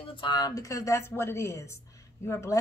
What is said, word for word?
single time because that's what it is. You are blessed.